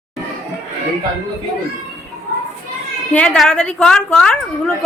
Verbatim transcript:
হ্যাঁ তাড়াতাড়ি কর কর এগুলো।